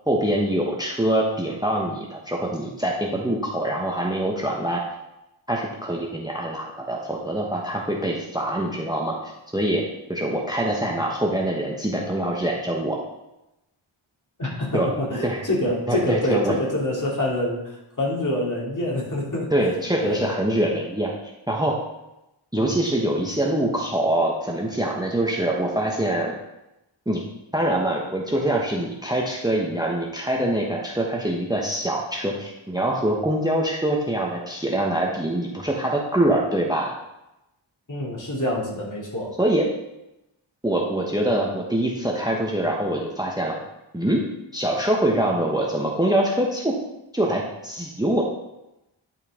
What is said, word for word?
后边有车顶到你的时候，你在那个路口，然后还没有转弯，它是不可以给你按喇叭的，否则的话它会被罚，你知道吗？所以就是我开的赛马，后边的人基本都要忍着我。对，这个这个对这个真的是很人很惹人厌。对，确实是很惹人厌。然后尤其是有一些路口，怎么讲呢？就是我发现。你当然了，我就像是你开车一样，你开的那个车它是一个小车，你要和公交车这样的体量来比，你不是它的个儿，对吧？嗯，是这样子的，没错。所以我我觉得我第一次开出去，然后我就发现了，嗯，小车会让着我，怎么公交车就就来挤我？